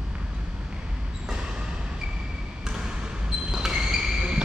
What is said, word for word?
(no speech)